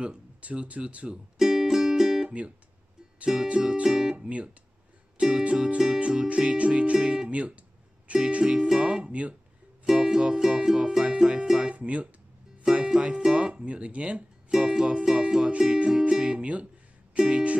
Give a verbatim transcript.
two two two mute two two two mute two two two two three three three mute three three four mute four four four four five five five mute five five four mute again four four four four three three three mute three three